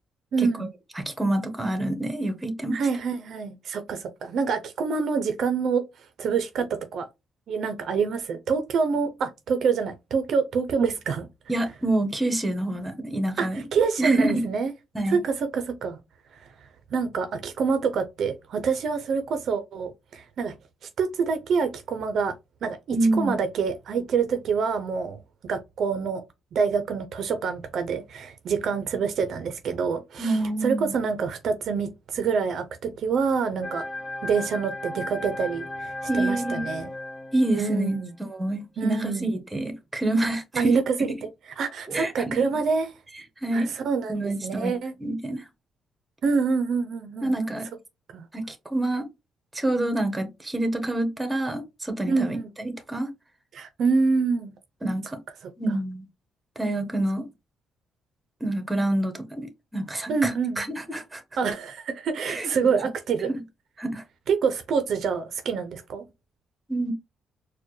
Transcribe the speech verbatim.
結構うん。空きコマとかあるんで、よく行ってました。はいはいはい。そっかそっか。なんか空きコマの時間の潰し方とか、えなんかあります？東京の、あ、東京じゃない。東京、東京ですか？いや、もう九州の方なんで、田舎あ、で。九州なんですね。はい。そっかそっかそっか。なんか空きコマとかって、私はそれこそ、なんか一つだけ空きコマが、なんか一コマうん。だけ空いてるときはもう学校の大学の図書館とかで時間潰してたんですけど、あそれこそなんか二つ三つぐらい空くときは、なんか電車乗って出かけたりー、してましたえね。ー、いいでうすね。ちん。ょっともう田舎すうん。ぎて、車あ、田舎すぎで て。あ、そっか、車で。あ、はい。そうなんです友達とめっね。みたいな。うんうんうんうんまあ、なんうんうん。か、そっか。空きコマ、ちょうどなんか昼とかぶったら、外に食べに行ったうんりとか、うん。うーん。なんか、そっかそっか。うん、大学の、なんかグラウンドとかで、なんかサッカーとか うんうん。あ、すごいアクティブ。結構スポーツじゃあ好きなんですか？うん